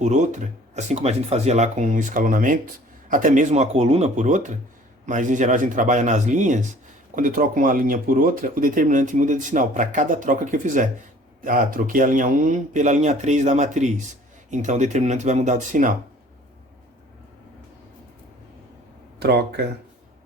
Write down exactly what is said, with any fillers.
por outra, assim como a gente fazia lá com o escalonamento, até mesmo uma coluna por outra, mas em geral a gente trabalha nas linhas. Quando eu troco uma linha por outra, o determinante muda de sinal para cada troca que eu fizer. Ah, troquei a linha um pela linha três da matriz, então o determinante vai mudar de sinal. Troca